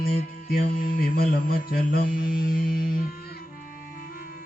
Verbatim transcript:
नित्यं विमलमचलम्